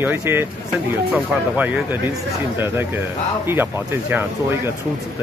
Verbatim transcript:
有一些身体有状况的话，有一个临时性的那个医疗保健箱做一个初值的。